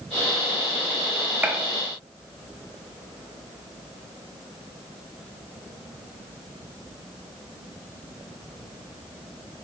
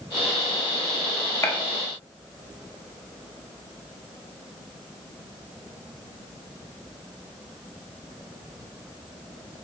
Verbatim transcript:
(no speech)